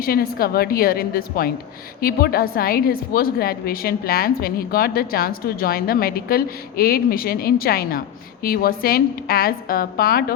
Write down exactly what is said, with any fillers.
is covered here in this point. He put aside his post-graduation plans when he got the chance to join the medical aid mission in China. He was sent as a part of